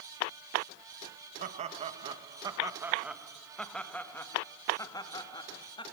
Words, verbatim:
(no speech)